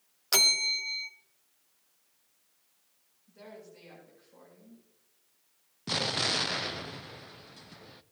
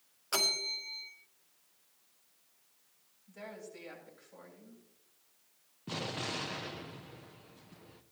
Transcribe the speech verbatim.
There is the epic fording.